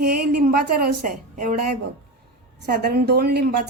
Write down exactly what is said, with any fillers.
हे लिंबाचा रस आहे, एवढा आहे बघ, साधारण दोन लिंबाचा